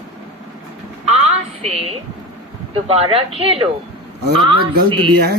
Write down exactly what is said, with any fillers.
आ से दोबारा खेलो। अगर आपने गलत दिया है